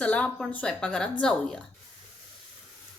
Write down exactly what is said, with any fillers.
चला आपण स्वयंपाकघरात जाऊया.